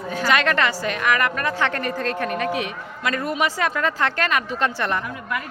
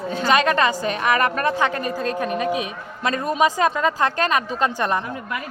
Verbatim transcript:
জায়গাটা আছে আর আপনারা থাকেন এই থেকে এখানে নাকি মানে রুম আছে আপনারা থাকেন আর দোকান চালান